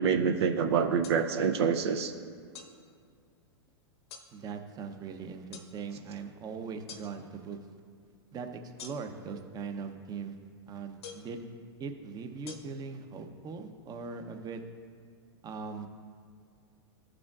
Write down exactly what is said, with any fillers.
made me think about regrets and choices. That sounds really interesting. I'm always drawn to books that explore those kind of themes. Uh, did it leave you feeling hopeful or a bit um,